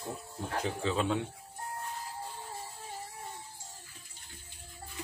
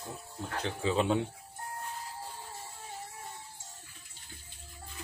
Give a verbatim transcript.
เกลือเกลือก่อนมัน